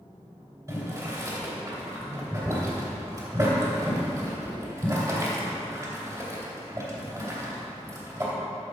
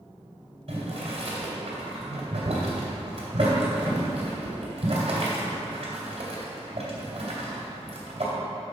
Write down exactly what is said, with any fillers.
(no speech)